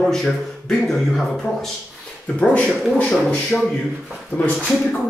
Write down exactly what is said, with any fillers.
brochure, bingo, you have a price. The brochure also will show you the most typical